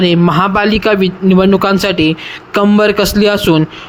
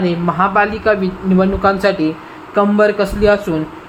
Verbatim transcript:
महापालिका निवडणुकांसाठी कंबर कसली असून